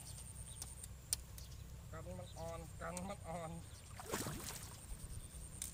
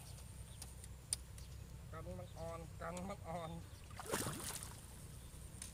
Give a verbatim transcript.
กันมันอ่อนกันมันอ่อน